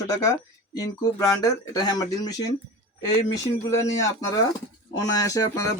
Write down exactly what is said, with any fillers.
আটশো টাকা। ইনকো ব্র্যান্ডের এটা হ্যামার ড্রিল মেশিন। এই মেশিনগুলো নিয়ে আপনারা অনায়াসে আপনারা